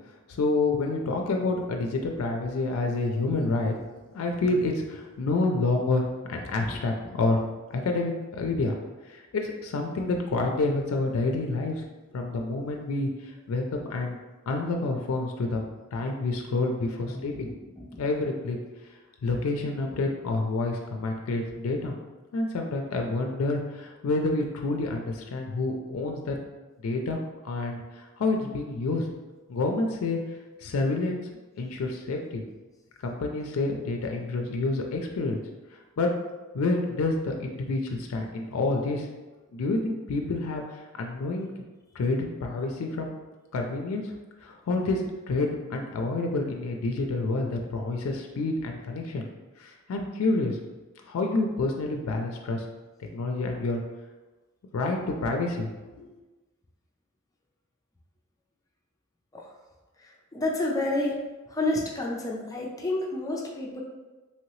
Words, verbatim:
So, when we talk about a digital privacy as a human right, I feel it's no longer an abstract or academic idea. It's something that quietly affects our daily lives from the moment we wake up and unlock our phones to the time we scroll before sleeping. Every click, location update, or voice command creates data. And sometimes I wonder whether we truly understand who owns that data and how it's being used. Governments say surveillance ensures safety. Companies say data improves user experience. But where does the individual stand in all this? Do you think people have unknowingly traded privacy from convenience? Or this trade unavoidable in a digital world that promises speed and connection? I'm curious how you personally balance trust, technology, and your right to privacy. That's a very honest concern. I think most people